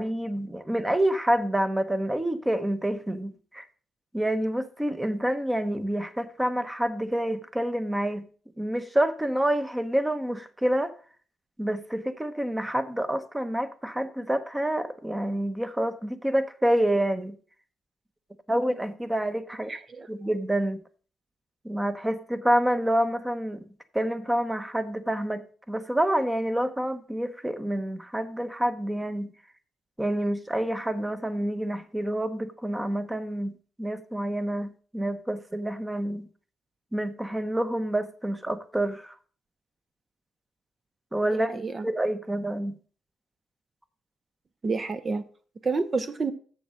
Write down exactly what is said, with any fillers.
بي- من اي حد عامة، من اي كائن تاني. يعني بصي الانسان يعني بيحتاج فعلا حد كده يتكلم معاه، مش شرط ان هو يحلله المشكلة، بس فكرة ان حد اصلا معاك في حد ذاتها يعني دي خلاص، دي كده كفاية يعني. تهون اكيد عليك حاجات كتير جدا. ما تحس فاهمة اللي هو مثلا تتكلم فاهمة مع حد فاهمك، بس طبعا يعني اللي هو فاهمة بيفرق من حد لحد يعني. يعني مش اي حد مثلا بنيجي نحكي له، هو بتكون عامة ناس معينة، ناس بس اللي احنا مرتاحين لهم بس مش اكتر. دي ولا انت ايه حقيقة. رأيك مثلا؟ دي حقيقة. وكمان بشوف ان